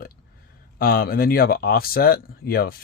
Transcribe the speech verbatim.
Um, and then you have an offset, you have a